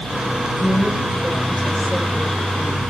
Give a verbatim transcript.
Unit of forms is separate.